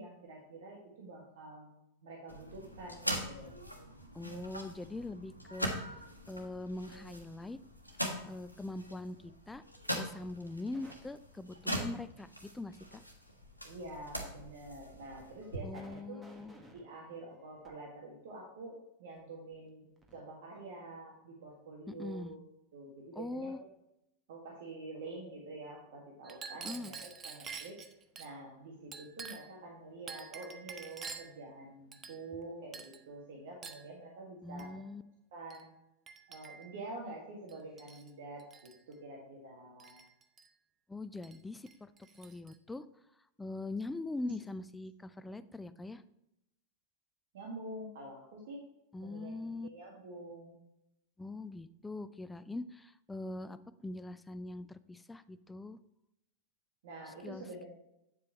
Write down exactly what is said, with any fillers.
Yang kira-kira itu tuh bakal mereka butuhkan gitu. Oh, jadi lebih ke uh, meng-highlight uh, kemampuan kita disambungin ke kebutuhan mereka, gitu nggak sih Kak? Iya, bener. Nah, terus biasanya tuh Oh, di akhir offer letter itu aku nyantumin contoh karya di portfolio mm-mm. tuh. Jadi biasanya Oh, aku kasih link gitu ya, aku kasih tahu kan, mm, mereka bisa ngeklik. Nah, di situ tuh mereka akan melihat, oh ini loh kerjaanku kayak gitu, sehingga kemudian mereka bisa mm. memutuskan eh, ideal nggak sih sebagai kandidat gitu kira-kira. Oh, jadi si portofolio tuh uh, nyambung nih sama si cover letter ya Kak ya? Nyambung, kalau aku sih lebih Hmm, bikin nyambung. oh gitu. Kirain uh, apa penjelasan yang terpisah gitu. Nah, itu Skill skill. sebenarnya